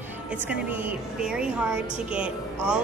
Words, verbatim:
It's gonna be very hard to get all